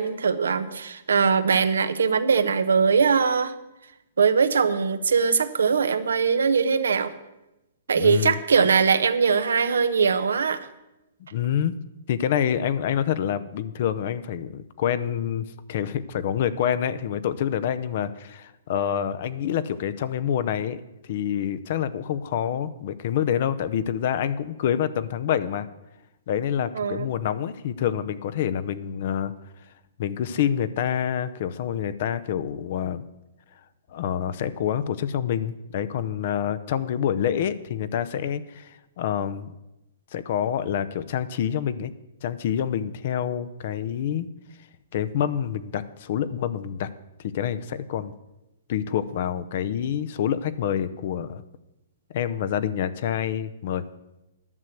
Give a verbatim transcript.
thử uh, bàn lại cái vấn đề này với uh, với với chồng chưa sắp cưới của em coi nó như thế nào. Vậy thì Ừ. chắc kiểu này là em nhờ hai hơi nhiều á. Ừ. Thì cái này anh anh nói thật là bình thường anh phải quen cái phải có người quen ấy thì mới tổ chức được đấy, nhưng mà ờ, anh nghĩ là kiểu cái trong cái mùa này ấy, thì chắc là cũng không khó với cái mức đấy đâu, tại vì thực ra anh cũng cưới vào tầm tháng bảy mà đấy, nên là kiểu cái Ừ. mùa nóng ấy thì thường là mình có thể là mình ờ, mình cứ xin người ta kiểu, xong rồi người ta kiểu ờ, ờ, sẽ cố gắng tổ chức cho mình đấy. Còn ờ, trong cái buổi lễ ấy, thì người ta sẽ ờ, sẽ có gọi là kiểu trang trí cho mình ấy, trang trí cho mình theo cái cái mâm mình đặt, số lượng mâm mà mình đặt, thì cái này sẽ còn tùy thuộc vào cái số lượng khách mời của em và gia đình nhà trai mời.